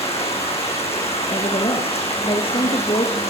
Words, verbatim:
Welcome to both